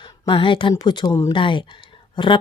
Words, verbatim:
มาให้ท่านผู้ชมได้รับ